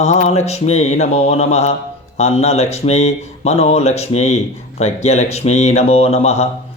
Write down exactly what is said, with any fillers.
మహాలక్ష్మ్యై నమో నమః అన్నలక్ష్మ్యై మనోలక్ష్మ్యై ప్రజ్ఞలక్ష్మ్యై నమో నమః